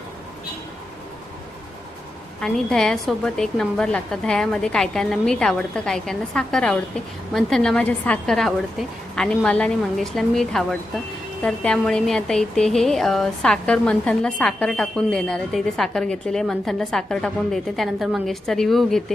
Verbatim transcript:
आणि दह्यासोबत एक नंबर लागतं. दह्यामध्ये काय कायांना मीठ आवडतं, काय कायांना साखर आवडते. मंथनला माझ्या साखर आवडते आणि मला आणि मंगेशला मीठ आवडतं. तर त्यामुळे मी आता इथे हे साखर मंथनला साखर टाकून देणार आहे. तर इथे साखर घेतलेली आहे, मंथनला साखर टाकून देते. त्यानंतर मंगेशचा रिव्ह्यू घेते.